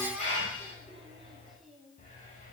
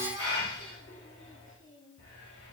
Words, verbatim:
(no speech)